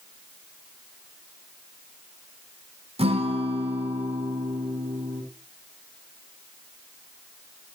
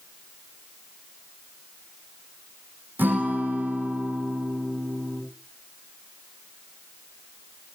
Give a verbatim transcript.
(no speech)